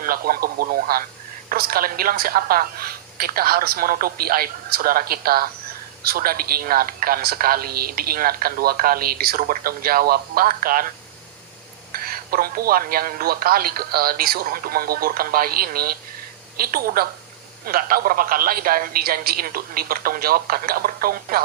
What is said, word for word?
melakukan pembunuhan. Terus kalian bilang siapa? Kita harus menutupi aib saudara kita. Sudah diingatkan sekali, diingatkan dua kali, disuruh bertanggung jawab. Bahkan perempuan yang dua kali uh, disuruh untuk menggugurkan bayi ini, itu udah nggak tahu berapa kali lagi dan dijanjiin untuk dibertanggung jawabkan, nggak bertanggung jawab.